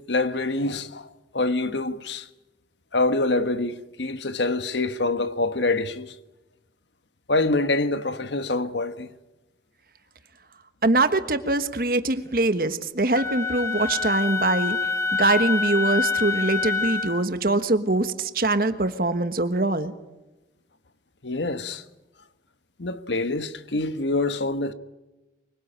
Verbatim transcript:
libraries or YouTube's audio library keeps the channel safe from the copyright issues while maintaining the professional sound quality. Another tip is creating playlists. They help improve watch time by guiding viewers through related videos, which also boosts channel performance overall. Yes, the playlist keep viewers on the